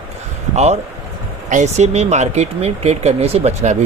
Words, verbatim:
और ऐसे में मार्केट में ट्रेड करने से बचना भी